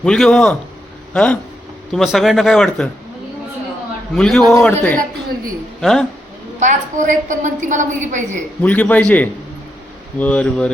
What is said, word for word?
मुलगी हो. हां तुम्हाला सगळ्यांना काय वाटतं? मुलगी हो वाटते. हां पाच पोर आहेत पण म्हणती मला मुलगी पाहिजे. मुलगी पाहिजे. बरं बरं.